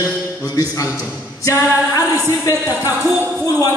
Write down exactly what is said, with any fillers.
on this altar.